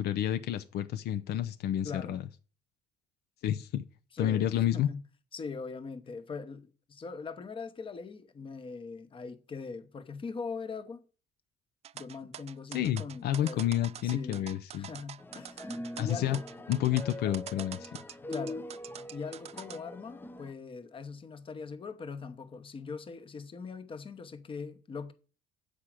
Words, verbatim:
Aseguraría de que las puertas y ventanas estén bien Claro. cerradas. Sí, Sí, ¿también harías lo mismo? sí, obviamente. Fue, so- la primera vez que la leí, me, ahí quedé, porque fijo va a haber agua. Yo mantengo siempre Sí, con, agua y eh, comida tiene que sí, haber, sí. y Así sea algo, un poquito, pero, pero bueno, sí. claro, y algo como arma, pues a eso sí no estaría seguro, pero tampoco, si yo sé, si estoy en mi habitación, yo sé que lo,